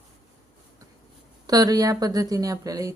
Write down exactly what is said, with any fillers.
तर या पद्धतीने आपल्याला